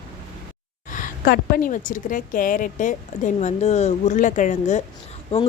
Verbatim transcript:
cut பண்ணி வச்சுருக்கிற carrot, தென் வந்து உருளைக்கிழங்கு, உங்கள்